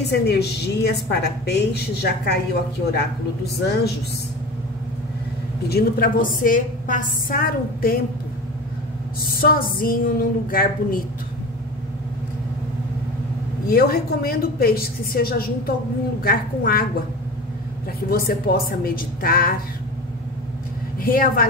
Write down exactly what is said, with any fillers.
Energias para peixes, já caiu aqui o oráculo dos anjos, pedindo para você passar um tempo sozinho num lugar bonito. E eu recomendo, peixe, que seja junto a algum lugar com água, para que você possa meditar, reavaliar